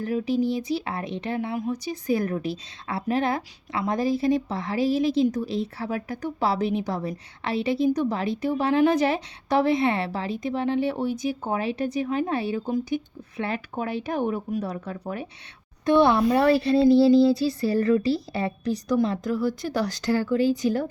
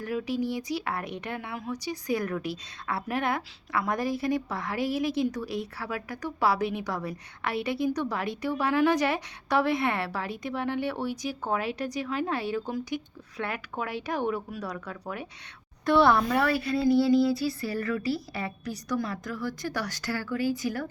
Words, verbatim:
রুটি নিয়েছি আর এটার নাম হচ্ছে সেল রুটি। আপনারা আমাদের এখানে পাহাড়ে গেলে কিন্তু এই খাবারটা তো পাবেনই পাবেন। আর এটা কিন্তু বাড়িতেও বানানো যায়, তবে হ্যাঁ বাড়িতে বানালে ওই যে কড়াইটা যে হয় না এরকম ঠিক ফ্ল্যাট কড়াইটা ওরকম দরকার পড়ে। তো আমরাও এখানে নিয়ে নিয়েছি সেল রুটি, এক পিস তো মাত্র হচ্ছে দশ টাকা করেই ছিল।